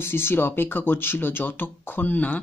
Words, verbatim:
শিশির অপেক্ষা করছিল যতক্ষণ না